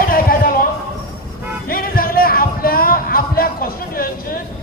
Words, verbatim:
काय झालं? आपल्या आपल्या कॉन्स्टिट्युएन्सीत